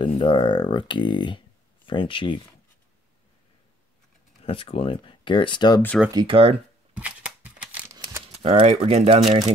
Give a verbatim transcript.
Lindar, rookie. Frenchie. That's a cool name. Garrett Stubbs, rookie card. All right, we're getting down there. I think